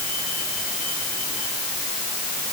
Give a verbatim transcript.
(no speech)